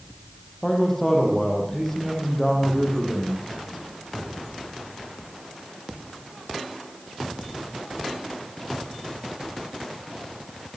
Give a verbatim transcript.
Fargo thought a while, pacing up and down the river bank.